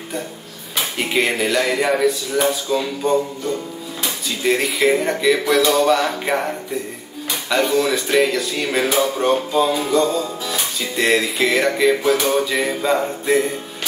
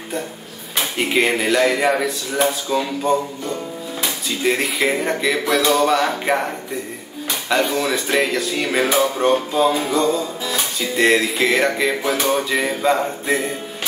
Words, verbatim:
y que en el aire a veces las compongo. Si te dijera que puedo bajarte alguna estrella si me lo propongo, si te dijera que puedo llevarte